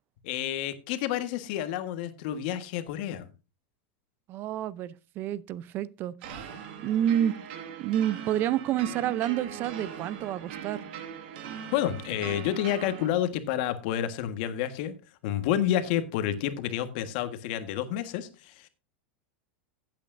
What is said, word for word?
Eh, ¿qué te parece si hablamos de nuestro viaje a Corea? Oh, perfecto, perfecto. Mm, mm, podríamos comenzar hablando quizás de cuánto va a costar. Bueno, eh, yo tenía calculado que para poder hacer un bien viaje, un buen viaje por el tiempo que teníamos pensado que serían de dos meses,